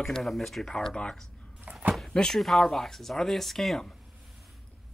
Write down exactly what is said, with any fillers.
Looking at a mystery power box. Mystery power boxes, are they a scam?